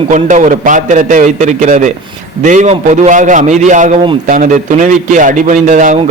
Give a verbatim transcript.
கொண்ட ஒரு பாத்திரத்தை வைத்திருக்கிறது. தெய்வம் பொதுவாக அமைதியாகவும் தனது துணைவிக்கு அடிபணிந்ததாகவும்